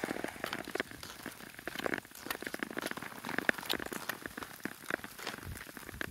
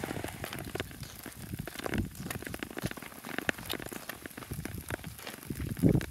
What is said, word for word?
(no speech)